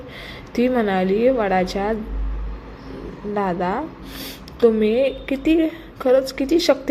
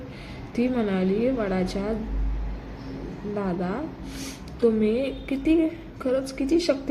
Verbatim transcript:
ती म्हणाली, वडाच्या दादा तुम्ही किती खरंच किती शक्ती